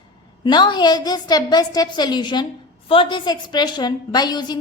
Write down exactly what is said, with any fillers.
Now here is the step by step solution for this expression by using